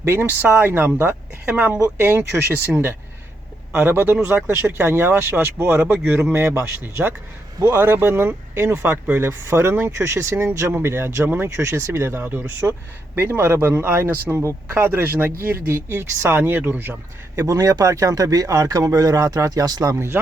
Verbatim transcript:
Benim sağ aynamda hemen bu en köşesinde arabadan uzaklaşırken yavaş yavaş bu araba görünmeye başlayacak. Bu arabanın en ufak böyle farının köşesinin camı bile, yani camının köşesi bile daha doğrusu, benim arabanın aynasının bu kadrajına girdiği ilk saniye duracağım. Ve bunu yaparken tabii arkamı böyle rahat rahat yaslanmayacağım.